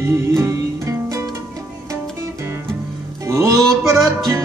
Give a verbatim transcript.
Oh, but I